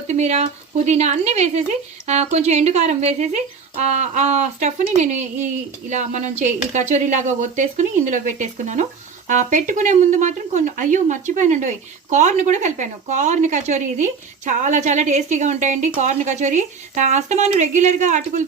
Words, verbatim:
కొత్తిమీర పుదీనా అన్నీ వేసేసి కొంచెం ఎండుకారం వేసేసి ఆ స్టఫ్ని నేను ఈ ఇలా మనం చే ఈ కచోరీలాగా ఒత్తేసుకుని ఇందులో పెట్టేసుకున్నాను. పెట్టుకునే ముందు మాత్రం కొన్ని అయ్యో మర్చిపోయానండి, కార్న్ కూడా కలిపాను. కార్న్ కచోరీ ఇది చాలా చాలా టేస్టీగా ఉంటాయండి కార్న్ కచోరీ. అస్తమాను రెగ్యులర్గా అటుకులు